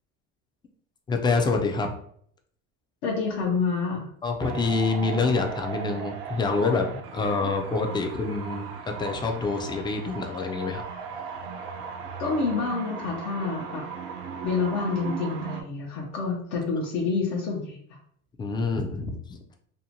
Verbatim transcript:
กระแตสวัสดีครับสวัสดีค่ะคุณว่าเออพอดีมีเรื่องอยากถามนิดนึงอยากรู้ว่าแบบเออปกติคุณกระแตชอบดูซีรีส์ดูหนังอะไรอย่างนี้ไหมครับก็มีบ้างค่ะถ้าแบบเวลาว่างจริงๆอะไรอย่างเงี้ยค่ะก็จะดูซีรีส์ซะส่วนใหญ่ค่ะอืม